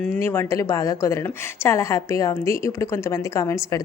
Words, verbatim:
అన్ని వంటలు బాగా కుదరడం చాలా హ్యాపీగా ఉంది. ఇప్పుడు కొంతమంది కామెంట్స్ పెడతారు,